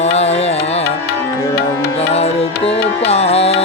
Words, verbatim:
निरंतर कृपा